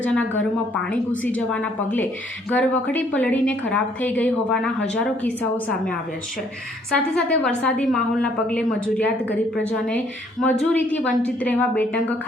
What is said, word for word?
જેના ઘરોમાં પાણી ઘૂસી જવાના પગલે ઘર વખડી પલળીને ખરાબ થઈ ગઈ હોવાના હજારો કિસ્સાઓ સામે આવ્યા છે। સાથે સાથે વરસાદી માહોલના પગલે મજૂરિયાત ગરીબ પ્રજાને મજૂરીથી વંચિત રહેવા બેટંગ